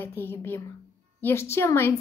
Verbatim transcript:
Ateiubim. Ești cel mai